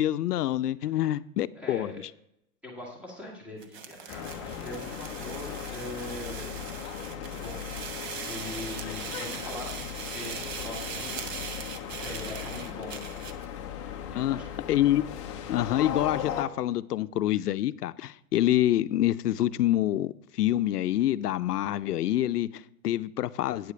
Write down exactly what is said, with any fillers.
mesmo, não, né? Como é que pode? É, eu gosto bastante dele. Ele é um ator. É, bom, ele pode falar que ele é muito bom. Ah, e, aham, igual a gente tava falando do Tom Cruise aí, cara. Ele, nesses últimos filmes aí, da Marvel aí, ele teve pra fazer